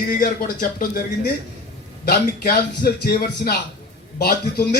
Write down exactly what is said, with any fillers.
గారు కూడా చెప్పడం జరిగింది. దాన్ని క్యాన్సిల్ చేయవలసిన బాధ్యత ఉంది.